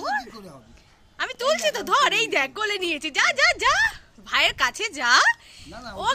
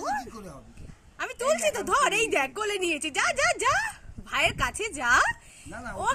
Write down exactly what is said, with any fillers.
আমি তুলছি তো, ধর এই দেখ কোলে নিয়েছি, যা যা যা ভাইয়ের কাছে যা।